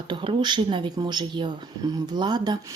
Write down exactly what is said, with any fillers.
грошей, навіть, може, є влада.